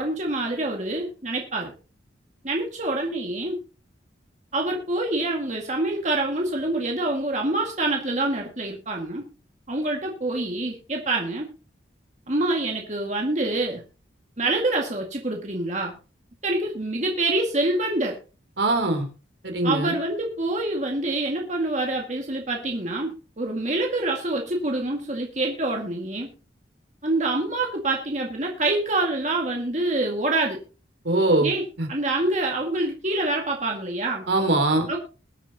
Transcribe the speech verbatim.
கொஞ்சம் மாதிரி அவர் நினைப்பார். நினச்ச உடனே அவர் போய் அவங்க சமையல்காரவங்கன்னு சொல்ல முடியாது, அவங்க ஒரு அம்மா ஸ்தானத்தில் தான் அந்த இடத்துல இருப்பாங்க. அவங்கள்ட்ட போய் கேட்பாங்க, அம்மா எனக்கு வந்து மிளகு ரசம் வச்சு கொடுக்குறீங்களா? இத்தனைக்கும் மிகப்பெரிய செல்வந்தர். ஆ சரிங்க. அவர் வந்து போய் வந்து என்ன பண்ணுவார் அப்படின்னு சொல்லி பார்த்தீங்கன்னா, ஒரு மிளகு ரசம் வச்சு கொடுங்கன்னு சொல்லி கேட்ட உடனே அந்த அம்மாவுக்கு பார்த்தீங்க அப்படின்னா கை காலெல்லாம் வந்து ஓடாது. ஓ! ஏய் அந்த அங்க அவங்களுக்கு கீழே வேலை பார்ப்பாங்க இல்லையா? ஆமா.